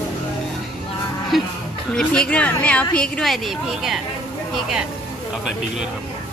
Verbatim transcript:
มีพริกด้วยไม่เอาพริกด้วยดิพริกอ่ะพริกอ่ะเอาใส่พริกด้วยครับ